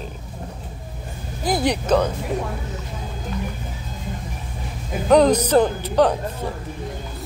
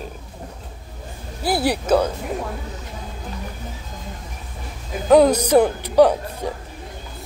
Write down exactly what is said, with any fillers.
一个二手八子。